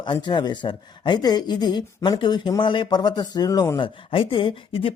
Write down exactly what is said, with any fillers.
అంచనా వేశారు. అయితే ఇది మనకి హిమాలయ పర్వత శ్రేణిలో ఉన్నది. అయితే ఇది